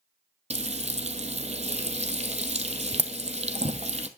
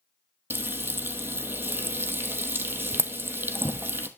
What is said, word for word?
(no speech)